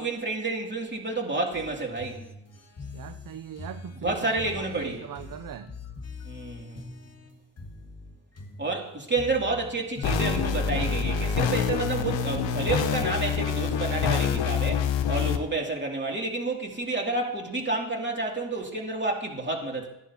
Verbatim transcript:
In friends and influence people तो बहुत famous है भाई यार। सही है यार, बहुत सारे लोगों ने पढ़ी, इस्तेमाल कर रहा है और उसके अंदर बहुत अच्छी अच्छी चीजें हमको बताई गई है कि सिर्फ ऐसे मतलब वो भले उसका नाम ऐसे भी दोस्त बनाने वाली किताब है और लोगों पे असर करने वाली, लेकिन वो किसी भी अगर आप कुछ भी काम करना चाहते हो तो उसके अंदर वो आपकी बहुत मदद